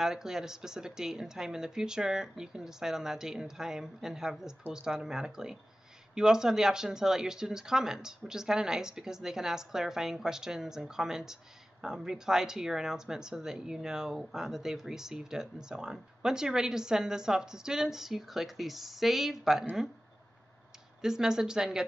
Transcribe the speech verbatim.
automatically at a specific date and time in the future, you can decide on that date and time and have this post automatically. You also have the option to let your students comment, which is kind of nice because they can ask clarifying questions and comment, um, reply to your announcement so that you know uh, that they've received it and so on. Once you're ready to send this off to students, you click the Save button. This message then gets